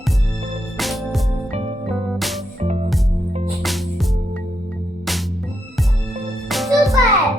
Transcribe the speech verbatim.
Super!